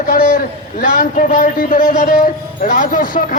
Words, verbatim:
সরকারের land property বেড়ে যাবে, রাজস্ব